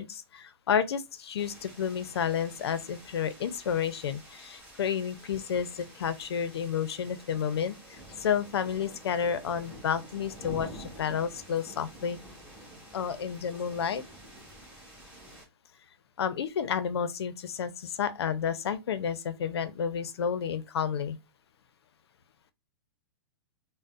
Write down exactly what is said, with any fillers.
Artists use the blooming silence as inspira- inspiration, creating pieces that capture the emotion of the moment. So families gather on balconies to watch the petals glow softly uh, in the moonlight. Um, even animals seem to sense the, si- uh, the sacredness of event moving slowly and calmly.